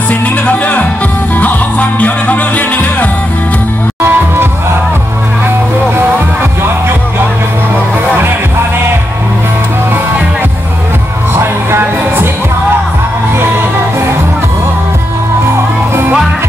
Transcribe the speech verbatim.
สิ่งหนึ่งนะครับเด้อเขาเอาฟังเดียวนะครับเด้อเรียนหนึ่งเด้อย้อนยุคย้อนยุคไม่ได้หรือท่าแรกคอยกันสิย้อนวัน